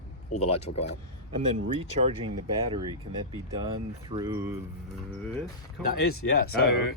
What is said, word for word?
all the lights will go out. And then recharging the battery, can that be done through this code? That is, yeah. So oh, okay.